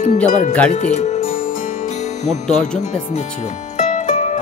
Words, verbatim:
যাওয়ার গাড়িতে মোট দশ জন প্যাসেঞ্জার ছিল।